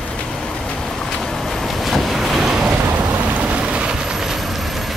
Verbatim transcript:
(no speech)